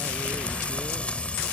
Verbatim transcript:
(no speech)